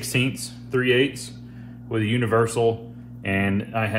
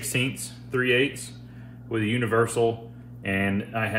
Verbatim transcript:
sixteenths, three eighths with a universal, and I